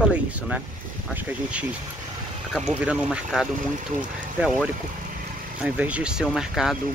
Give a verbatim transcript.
falei isso, né? Acho que a gente acabou virando um mercado muito teórico, ao invés de ser um mercado